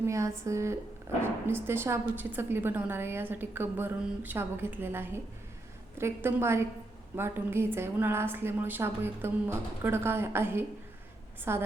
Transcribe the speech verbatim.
मी आज नुसते शाबूची चकली बनवणार आहे. यासाठी कप भरून शाबू घेतलेला आहे. तर एकदम बारीक वाटून घ्यायचं आहे. उन्हाळा असल्यामुळे शाबू एकदम कडक आहे. साधा